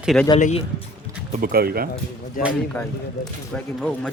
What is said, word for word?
થી રજા લઈએ તો બકાવી કા બાકી બહુ